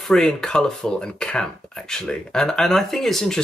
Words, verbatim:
free and colourful and camp, actually. And and I think it's interesting.